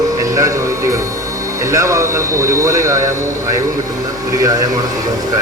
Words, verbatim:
എല്ലാ ജോയിന്റുകളും എല്ലാ ഭാഗങ്ങൾക്കും ഒരുപോലെ വ്യായാമവും അയവും കിട്ടുന്ന ഒരു വ്യായാമമാണ് സൂര്യ നമസ്കാരം.